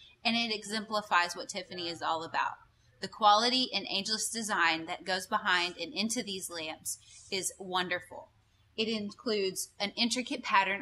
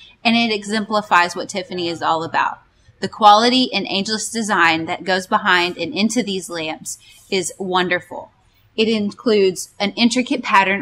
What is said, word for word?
and it exemplifies what Tiffany is all about. The quality and ageless design that goes behind and into these lamps is wonderful. It includes an intricate pattern